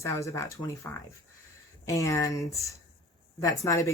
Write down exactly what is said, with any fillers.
I was about twenty-five. And that's not a big